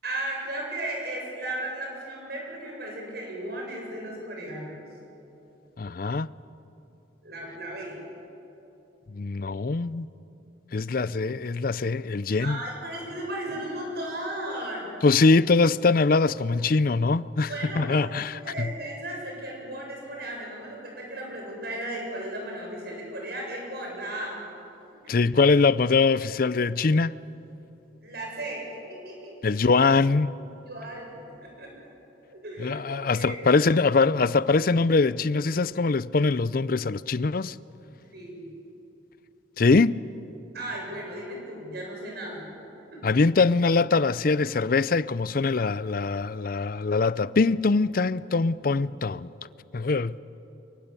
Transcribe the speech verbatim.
Ah, creo que es la, la opción B porque me parece que el won es de los coreanos. Ajá. La, la B. No. Es la C, es la C, el yen. Ay, pero es que se parecen un montón. Pues sí, todas están habladas como en chino, ¿no? Bueno, en defensa soy que el won es coreano. Toma en cuenta que la pregunta era de cuál es la moneda oficial de Corea. El won, la A. Sí, ¿cuál es la moneda oficial de China? La C. El yuan. Yuan. Ah, Hasta parece, hasta parece nombre de chino. ¿Sí sabes cómo les ponen los nombres a los chinos? Sí. ¿Sí? Ay, bueno, dime tú, ya no sé nada. Avientan una lata vacía de cerveza y como suena la, la, la, la lata. Ping, tung, tang, tong, point, tong.